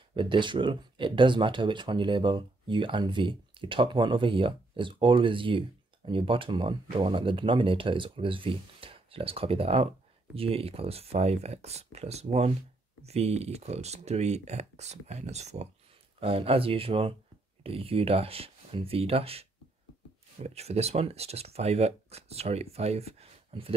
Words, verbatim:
with this rule, it does matter which one you label U and V. Your top one over here is always U, and your bottom one, the one at the denominator, is always V. So let's copy that out. U equals five x plus one, V equals three x minus four. And as usual, we do U dash and V dash, which for this one is just five x, sorry, five, and for this